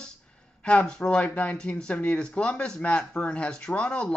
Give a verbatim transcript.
Habs for life nineteen seventy-eight is Columbus. Matt Fern has Toronto.